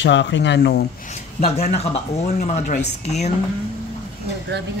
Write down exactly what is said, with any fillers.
siya kay nga no, daghan na kabaon ng mga dry skin. Mm. Oh, grabe na.